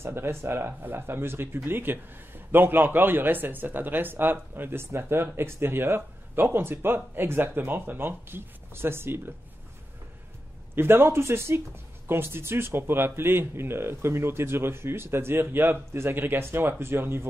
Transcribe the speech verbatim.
s'adresse à la, à la fameuse République. Donc là encore, il y aurait cette, cette adresse à un destinataire extérieur. Donc on ne sait pas exactement finalement qui ça cible. Évidemment, tout ceci constitue ce qu'on pourrait appeler une communauté du refus, c'est-à-dire il y a des agrégations à plusieurs niveaux.